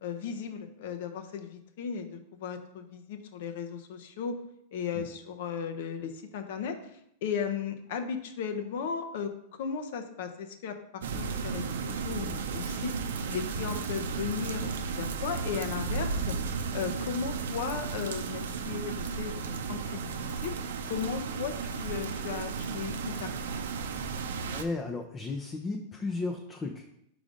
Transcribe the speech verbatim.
heu, visible, heu, d'avoir cette vitrine et de pouvoir être visible sur les réseaux sociaux et heu, Mmh. sur, heu, le les sites internet et hem, habituellement, heu, comment ça se passe? Est-ce qu'à partir sur les réseaux sociaux ou ou sites, les clients peuvent venir vers toi? Et à l'inverse, heu, comment toi, heu, même si je sais je comprends que c'est difficile, comment toi tu, heu, tu as tu mets tout ça? Ouais, alors j'ai essayé plusieurs trucs.